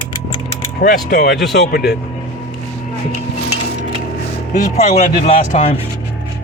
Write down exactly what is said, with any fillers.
Presto, I just opened it. This is probably what I did last time.